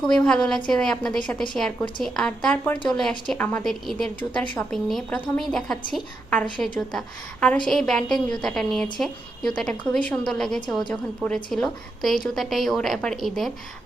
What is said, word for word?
খুবই ভালো লাগছে তাই আপনাদের সাথে শেয়ার করছি। আর তারপর চলে আসছি আমাদের ঈদের জুতার শপিং নিয়ে। প্রথমেই দেখাচ্ছি আরশের জুতা। আরশ এই ব্যান্টেন জুতাটা নিয়েছে, জুতাটা খুবই সুন্দর লেগেছে ও যখন পরেছিল, তো এই জুতাটাই ওর এবার ঈদের।